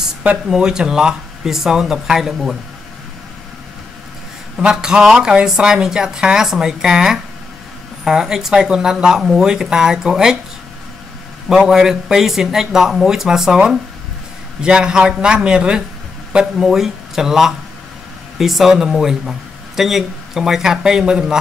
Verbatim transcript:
split môi chẳng lo vì sau tập hai là buồn mặt khó cái sai mình sẽ thá sao mấy cá x bay còn ăn đọ muối cái tài của x bao ngày được pi xin x đọ muối mà xón giang hỏi nát miền rứ bất muối chẳng lo vì sau là mùi bằng cho nhưng còn bài khát pi mới tầm